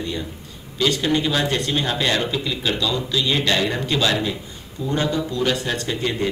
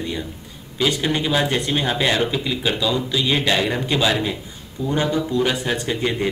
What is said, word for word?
दिया। पेस्ट करने के बाद जैसे मैं यहाँ पे एरो पे क्लिक करता हूँ तो ये डायग्राम के बारे में पूरा का पूरा सर्च करके दे